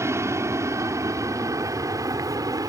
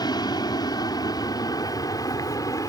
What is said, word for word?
(no speech)